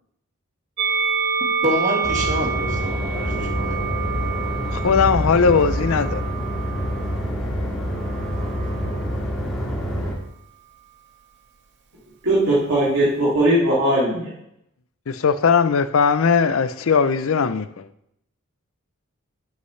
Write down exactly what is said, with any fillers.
شما من پیشنهاد دوستان ورزش کنم. خودم حال بازی ندارم. دو تا تارگت بخوری با حال میده. دوست دخترم بفهمه از چی آویزونم میکنه.